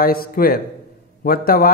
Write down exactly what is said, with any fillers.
Y square વત્તા